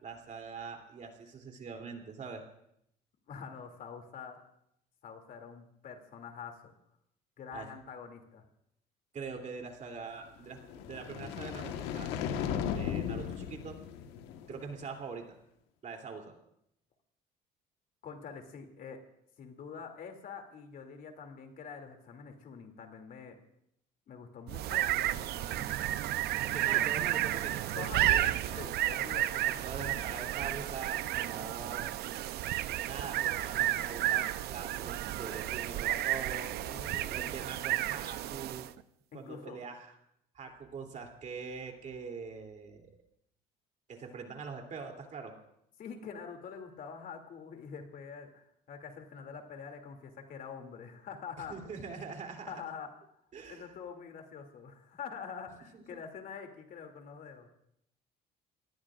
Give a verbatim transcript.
la saga y así sucesivamente, ¿sabes? Mano, Sausa, Sausa era un personajazo, gran Ah, antagonista. creo que de la saga, de la, de la primera saga de Naruto, de Naruto chiquito, creo que es mi saga favorita, la de Sausa. Cónchale, sí, eh, sin duda esa, y yo diría también que la de los exámenes Chunin, también me, me gustó mucho. Es que sobre todo Naruto porque toda la vida estuvo, toda la vida se trató de la saga de Sausa, como nada, como Sausa, la se define todo, el tema con Haku, cuando Incluso, pelea Haku con Sasuke, que, que se enfrentan a los espejos, ¿estás claro? sí, que Naruto le gustaba a Haku y después, acá al final de la pelea, le confiesa que era hombre. Eso estuvo muy gracioso. Que le hace una X, creo, con los dedos.